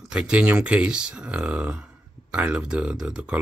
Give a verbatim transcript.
titanium case. uh, I love the, the, the color.